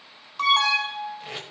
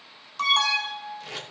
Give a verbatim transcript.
(no speech)